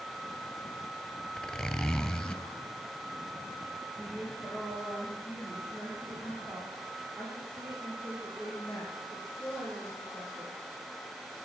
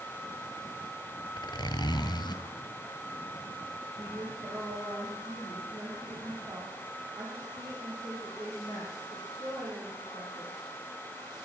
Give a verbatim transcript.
I could see it and take it really back. It's still a little special.